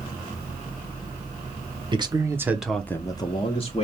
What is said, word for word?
Experience had taught them that the longest way